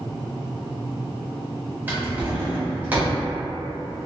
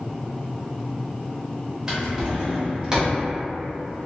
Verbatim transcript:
(no speech)